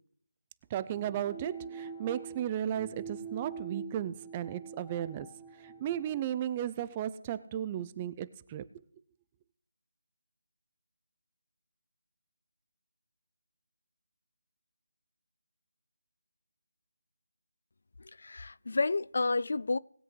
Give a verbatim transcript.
Talking about it makes me realize it is not weakens and its awareness. Maybe naming is the first step to loosening its grip. When uh, you book